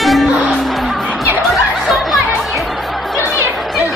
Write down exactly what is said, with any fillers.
你他妈乱说话呀你！经理经理